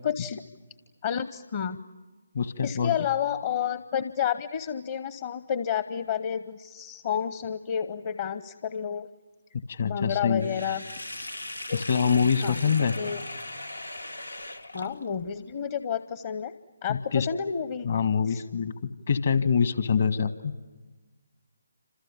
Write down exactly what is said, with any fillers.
कुछ अलग। हाँ, उसके इसके और क्या? अलावा और पंजाबी भी सुनती हूँ मैं सॉन्ग, पंजाबी वाले सॉन्ग सुन के उन पे डांस कर लो, अच्छा अच्छा, भांगड़ा सही है। वगैरह। इसके अलावा मूवीज हाँ, पसंद है? ये। हाँ, मूवीज भी मुझे बहुत पसंद है। आपको किस? पसंद है हाँ, मूवीज मूवीज? बिल्कुल। किस टाइप की मूवीज पसंद है वैसे आपको?